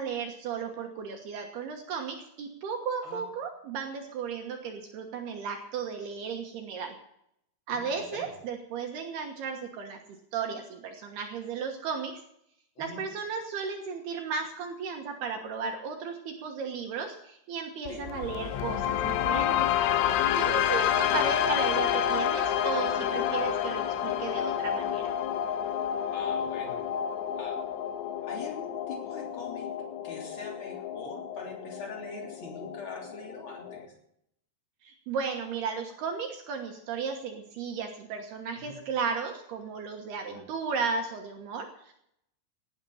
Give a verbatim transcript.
leer solo por curiosidad con los cómics y poco a Ajá. poco van descubriendo que disfrutan el acto de leer en general. A Mm, veces, entiendo. después de engancharse con las historias y personajes de los cómics, las Ujú. personas suelen sentir más confianza para probar otros tipos de libros y empiezan a leer cosas diferentes. No sé si esto parezca la idea que tienes o si prefieres que lo explique de otra manera. Ah, bueno. Ah, ¿hay algún tipo de cómic que sea mejor para empezar a leer si nunca has leído antes? Bueno, mira, los cómics con historias sencillas y personajes Ujú. claros, como los de Ah, aventuras o de humor,